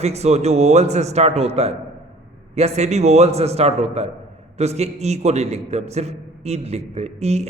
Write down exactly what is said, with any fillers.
fix हो जो vowel से स्टार्ट होता है या सेमी वोवल से स्टार्ट होता है तो इसके ई को नहीं लिखते, हम सिर्फ ईद लिखते हैं, ई